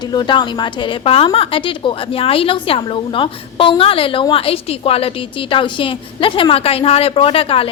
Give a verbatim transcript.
ဒီလိုတောင်းလေးမှထည့်တယ်ဘာမှ edit ကိုအများကြီးလုပ်ဆရာမလိုဘူးเนาะပုံကလည်းလုံးဝ H D quality ကြည့်တောက်ရှင်းလက်ထက်မှာကင်ထားတဲ့ product က